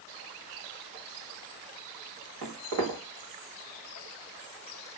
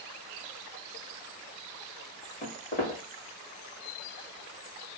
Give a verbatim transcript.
(no speech)